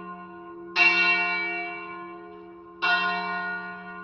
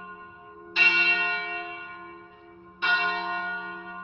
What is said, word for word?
(no speech)